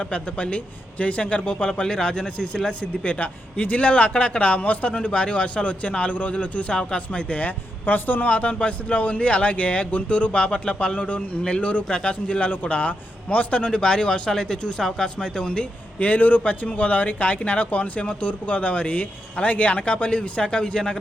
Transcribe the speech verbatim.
పెద్దపల్లి, జయశంకర్, భూపాలపల్లి, రాజన్న సిరిసిల్ల, సిద్దిపేట ఈ జిల్లాల్లో అక్కడక్కడ మోస్తరు నుండి భారీ వర్షాలు వచ్చే నాలుగు రోజుల్లో చూసే అవకాశం అయితే ప్రస్తుతం వాతావరణ పరిస్థితిలో ఉంది. అలాగే గుంటూరు, బాపట్ల, పల్నాడు, నెల్లూరు, ప్రకాశం జిల్లాలో కూడా మోస్తరు నుండి భారీ వర్షాలు అయితే చూసే అవకాశం అయితే ఉంది. ఏలూరు, పశ్చిమ గోదావరి, కాకినాడ, కోనసీమ, తూర్పు గోదావరి, అలాగే అనకాపల్లి, విశాఖ, విజయనగరం